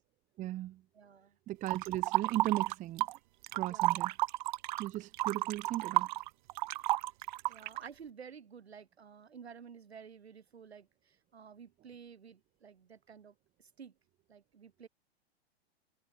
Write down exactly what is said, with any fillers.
Yeah. Yeah. The culture is, you know, intermixing across India. You just beautifully think about. Yeah, I feel very good. Like uh, environment is very beautiful. Like uh, we play with like that kind of stick. Like we play